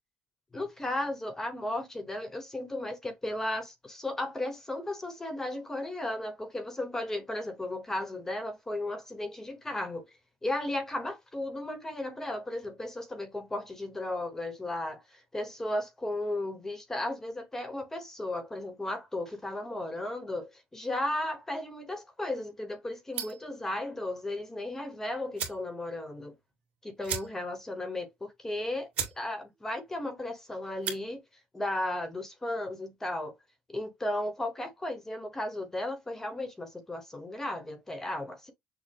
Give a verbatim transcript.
No caso, a morte dela, eu sinto mais que é pela so- a pressão da sociedade coreana, porque você não pode, por exemplo, no caso dela, foi um acidente de carro. E ali acaba tudo uma carreira para ela. Por exemplo, pessoas também com porte de drogas lá, pessoas com vista, às vezes até uma pessoa, por exemplo, um ator que está namorando, já perde muitas coisas, entendeu? Por isso que muitos idols, eles nem revelam que estão namorando, que estão em um relacionamento, porque ah, vai ter uma pressão ali da, dos fãs e tal. Então, qualquer coisinha, no caso dela, foi realmente uma situação grave, até ah, um acidente.